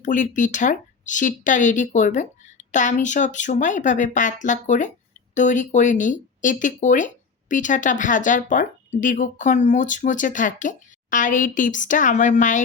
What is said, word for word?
পুলির পিঠার শীটটা রেডি করবেন। তো আমি সব সময় এভাবে পাতলা করে তৈরি করে নিই, এতে করে পিঠাটা ভাজার পর দীর্ঘক্ষণ মুচমুচে থাকে। আর এই টিপসটা আমার মায়ের